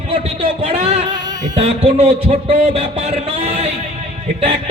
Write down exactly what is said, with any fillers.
গঠিত করা এটা কোনো ছোট ব্যাপার নয়, এটা একটা